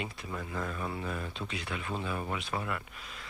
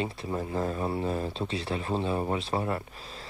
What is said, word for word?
Men han uh, tog ikke telefonen, det var bare svareren.